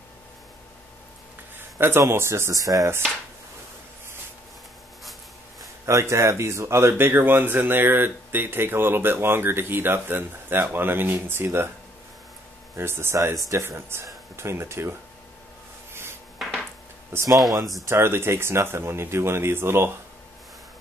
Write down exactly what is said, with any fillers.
That's almost just as fast. I like to have these other bigger ones in there. They take a little bit longer to heat up than that one. I mean, you can see the there's the size difference between the two. The small ones, it hardly takes nothing when you do one of these little